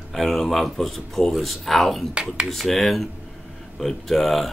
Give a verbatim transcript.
I don't know if I'm supposed to pull this out and put this in, but uh,